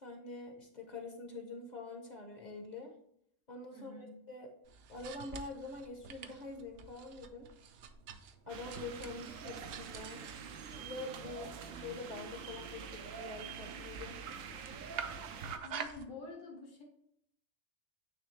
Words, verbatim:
Sahneye işte karısını çocuğunu falan çağırıyor evli. Ondan Hı sonra hı. işte aradan bayağı bir zaman geçiyor. Bir daha izleyeyim falan dedim. Adam böyle tanıdık hepsinden. Ve e, böyle dalga falan geçiyor. Bayağı tatlıydı. Ha, bu arada bu şey